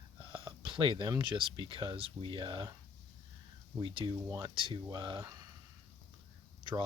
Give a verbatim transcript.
uh, play them, just because we uh, we do want to uh, draw